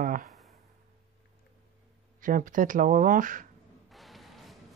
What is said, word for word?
Tiens, peut-être la revanche.